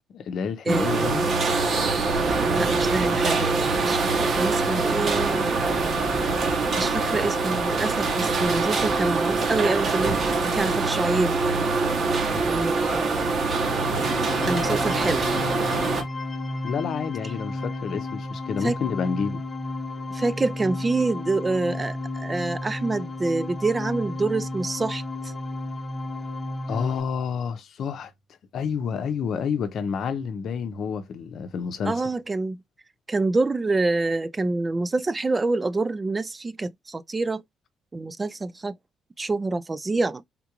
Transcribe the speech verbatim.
ليالي الحلمية آآ قديمة؟ لأ مش ليالي الحلمية، مش فاكرة كان اسمه إيه مش فاكرة اسمه للأسف، بس المسلسل كان معروف أوي، أوي زمان بتاع عفاف شُعيب. كان مسلسل حلو. لا، لا عادي، عادي لو مش فاكرة الاسم مش مشكلة، فاك ممكن نبقى نجيبه. فاكر كان في د آآ آآ أحمد بدير عامل دور اسمه السُّحْت. آه، السُّحْت أيوه، أيوه، أيوه، كان معلِّم باين هو في ال في المسلسل. آه، كان كان دور كان مسلسل حلو أوي، الأدوار الناس فيه كانت خطيرة، والمسلسل خَد شُهرة فظيعة.